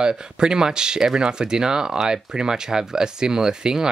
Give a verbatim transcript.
Uh, pretty much every night for dinner, I pretty much have a similar thing.